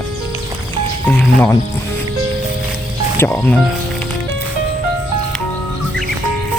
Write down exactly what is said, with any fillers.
นอนจอมนะ